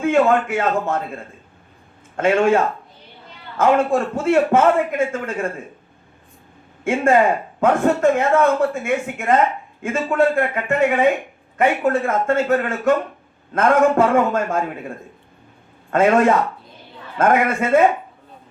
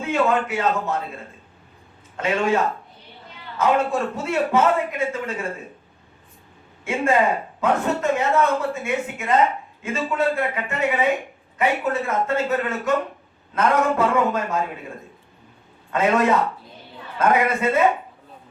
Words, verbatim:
புதிய வாழ்க்கையாக மாறுகிறது. அல்லேலூயா. அவனுக்கு ஒரு புதிய பாதை கிடைத்து விடுகிறது. இந்த பரிசுத்த வேதாகமத்தை நேசிக்கிற, இதுக்குள்ள இருக்கிற கட்டளைகளை கை கொள்ளுகிற அத்தனை பேர்களுக்கும் நரகம் பரலோகமாய் மாறிவிடுகிறது. அல்லேலூயா. நரகம் செய்து